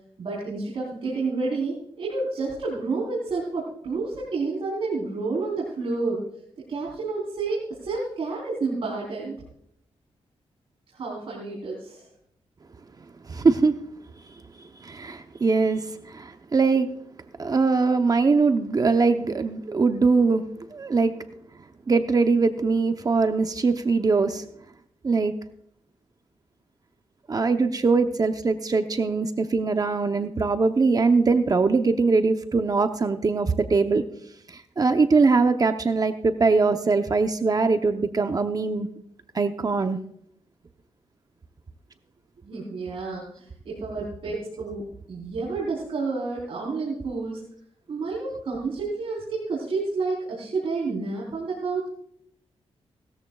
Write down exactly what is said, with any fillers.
But instead of getting ready, it would just groom itself for two seconds and then roll on the floor. The caption would say, self care is important. How funny it is. Yes, like uh, mine would uh, like uh, would do like get ready with me for mischief videos. Like uh, it would show itself like stretching, sniffing around, and probably and then proudly getting ready to knock something off the table. Uh, it will have a caption like "Prepare yourself." I swear it would become a meme icon. Yeah, if our pets oh, ever discovered online pools, mine would constantly asking questions like, uh, should I nap on the couch?